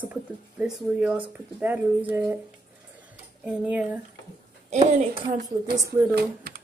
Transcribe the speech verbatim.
So put the this is where you also put the batteries at, and yeah, and it comes with this little